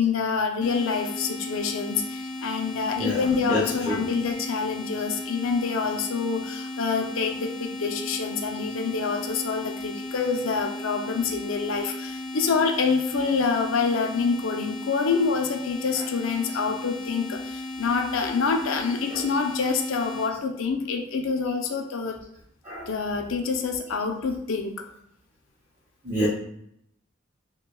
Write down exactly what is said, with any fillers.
in the real life situations, and uh, even Yeah, they that's also true. handle the challenges, even they also uh, take the quick decisions, and even they also solve the critical uh, problems in their life. This all helpful uh, while learning coding. Coding also teaches students how to think, not uh, not um, it's not just uh, what to think, it, it is also the, the teaches us how to think. Yeah,